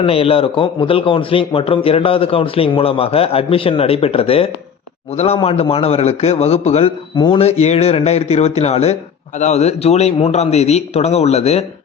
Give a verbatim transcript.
எல்லாருக்கும் முதல் கவுன்சிலிங் மற்றும் இரண்டாவது கவுன்சிலிங் மூலமாக அட்மிஷன் நடைபெற்றது. முதலாம் ஆண்டு மாணவர்களுக்கு வகுப்புகள் மூணு ஏழு ரெண்டாயிரத்தி இருபத்தி நாலு அதாவது ஜூலை மூன்றாம் தேதி தொடங்க உள்ளது.